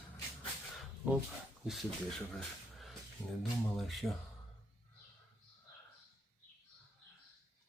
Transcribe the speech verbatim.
Оп, і сюди, щоб не думали, що